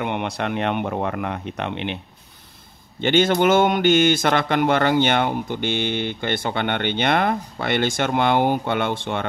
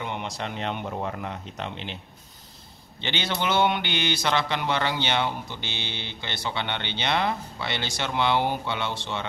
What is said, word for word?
memesan yang berwarna hitam ini. Jadi sebelum diserahkan barangnya untuk di keesokan harinya, Pak Eliezer mau kalau suara